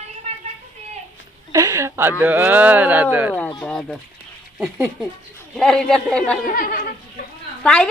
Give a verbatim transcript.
Aduh, aduh, aduh, aduh. Dari dari